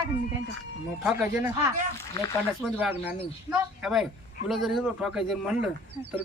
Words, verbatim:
मग ठोकायचे ना नाही पन्नास मध्ये वागणार नाही बाई तुला जर ठोकायचं म्हणलं तर